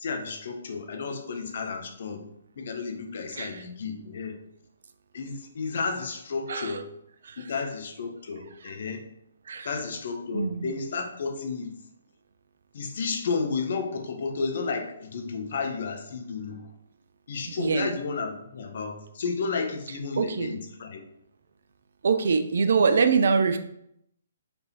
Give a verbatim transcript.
See I be structure, I don call it hard and strong make I no dey look like sey I be gay um. Is it has the structure, it has the structure um, it has the structure den you start cutting it, e still strong o, it's not poto-poto, it's not like dodo how you are seeing dodo, e strong, Yeah. that's the one I'm talking about. So you don't like it even when Okay. it's fried. Okay. You know what? Let me now